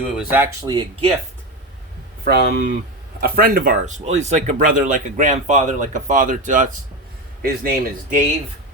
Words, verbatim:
It was actually a gift from a friend of ours. Well, he's like a brother, like a grandfather, like a father to us. His name is Dave.